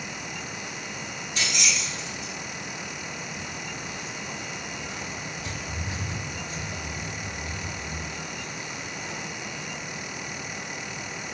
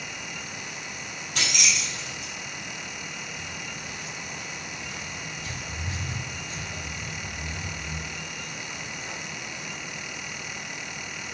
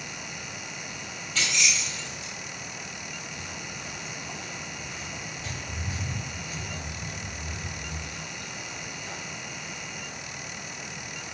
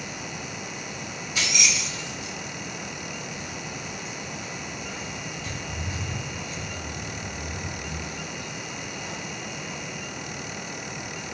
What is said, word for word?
(no speech)